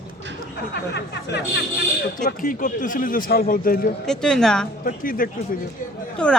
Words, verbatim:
তোরা কি করতেছিলি যে শাল ফলতে হইলো? কিছুই না। তা কি দেখতেছিলি? তোরা